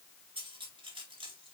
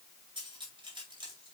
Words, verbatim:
(no speech)